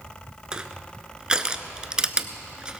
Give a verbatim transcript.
(no speech)